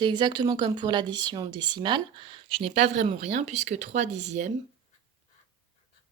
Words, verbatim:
C'est exactement comme pour l'addition décimale. Je n'ai pas vraiment rien puisque trois dixièmes